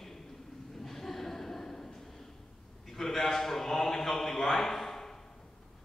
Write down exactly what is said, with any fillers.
He could have asked for a long and healthy life.